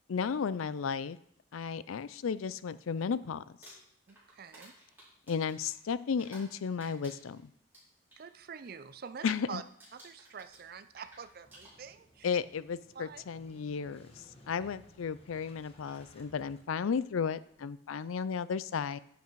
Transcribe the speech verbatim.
Now in my life, I actually just went through menopause Okay. and I'm stepping into my wisdom. Good for you. So menopause, another stressor on top of everything. It, it was for But ten years. I went through perimenopause, and but I'm finally through it. I'm finally on the other side.